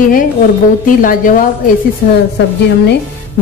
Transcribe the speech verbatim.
है और बहुत ही लाजवाब ऐसी सब्जी हमने